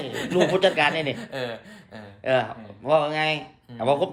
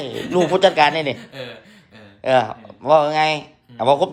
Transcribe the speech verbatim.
ลูกผู้จัดการนี่นี่เออเออเออว่าไงเอาว่า